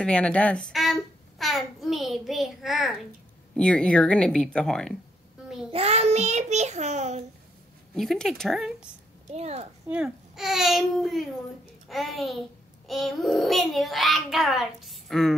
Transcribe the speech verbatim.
Savannah does. Um, uh, me behind. You're you're gonna beep the horn. Me. Not me behind. You can take turns. Yeah. Yeah. I'm I I'm mini records. Mm.